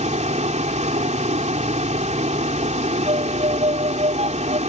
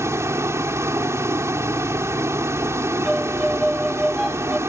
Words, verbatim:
(no speech)